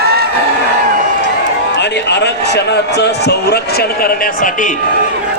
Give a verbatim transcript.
आणि आरक्षणाचं संरक्षण करण्यासाठी